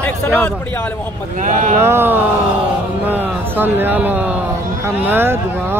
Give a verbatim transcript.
एक सलात पढ़ी आले मोहम्मद।